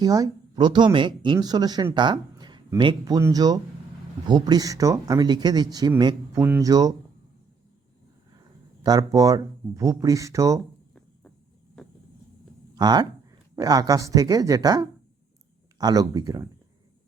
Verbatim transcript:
কী হয়, প্রথমে ইনসোলেশনটা মেঘপুঞ্জ ভূপৃষ্ঠ, আমি লিখে দিচ্ছি মেঘপুঞ্জ, তারপর ভূপৃষ্ঠ আর আকাশ থেকে যেটা আলোক বিকিরণ,